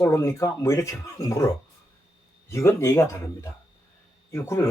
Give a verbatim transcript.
쏠랍니까? 뭐 이렇게 물어. 이건 얘기가 다릅니다. 이거 구별